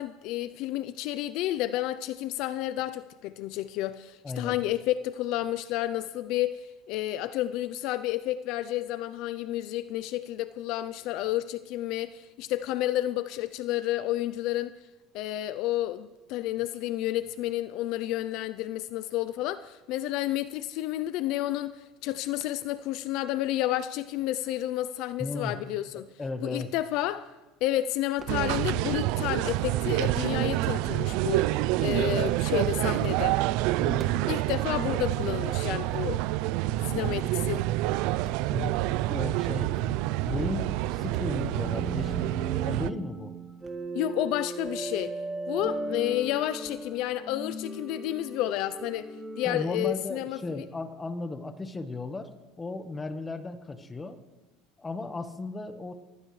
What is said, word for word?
e, filmin içeriği değil de bana çekim sahneleri daha çok dikkatimi çekiyor. İşte hangi Aynen. efekti kullanmışlar, nasıl bir e, atıyorum duygusal bir efekt vereceği zaman hangi müzik, ne şekilde kullanmışlar, ağır çekim mi, işte kameraların bakış açıları, oyuncuların e, o hani nasıl diyeyim yönetmenin onları yönlendirmesi nasıl oldu falan. Mesela Matrix filminde de Neo'nun çatışma sırasında kurşunlardan böyle yavaş çekimle sıyrılması sahnesi var Hmm. biliyorsun. Evet, Bu ilk evet. defa evet sinema tarihinde bullet time efekti dünyaya tanıtılmış bu e, şeyde sahnede. İlk defa burada kullanılmış yani bu sinema etkisi. Evet, şey. Beyin sık mimikler yeşil. O değil mi bu? Yok o başka bir şey. Bu e, yavaş çekim yani ağır çekim dediğimiz bir olay aslında. Hani Ha, diğer e, normalde sinema şey fi- an- anladım, ateş ediyorlar. O mermilerden kaçıyor. Ama aslında o